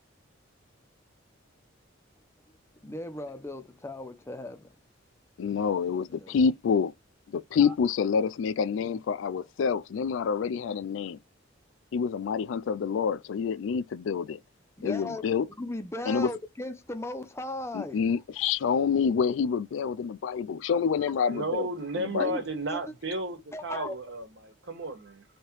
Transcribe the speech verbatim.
Nimrod built the tower to heaven. No, it was the people. The people said, let us make a name for ourselves. Nimrod already had a name. He was a mighty hunter of the Lord, so he didn't need to build it. It yes, was built. He rebelled and it was, against the Most High. Show me where he rebelled in the Bible. Show me where Nimrod no, rebelled. No, Nimrod did not build the tower, uh, Mike. Come on, man.